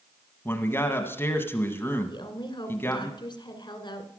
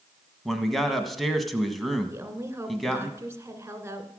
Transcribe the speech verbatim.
When we got upstairs to his room, The only he hope got me. doctors had held out